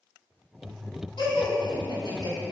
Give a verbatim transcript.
(no speech)